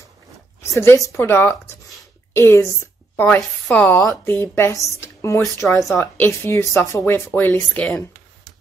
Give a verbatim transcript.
So this product is by far the best moisturiser if you suffer with oily skin.